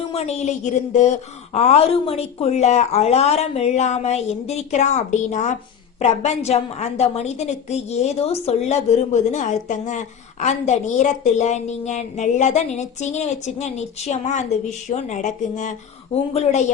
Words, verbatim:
மணியில இருந்து ஆறு மணிக்குள்ள அலாரம் இல்லாம எந்திரிக்கிறான் அப்படின்னா பிரபஞ்சம் அந்த மனிதனுக்கு ஏதோ சொல்ல விரும்புதுன்னு அர்த்தங்க. அந்த நேரத்துல நீங்க நல்லதா நினைச்சீங்கன்னு வச்சுங்க, நிச்சயமா அந்த விஷயம் நடக்குங்க. உங்களுடைய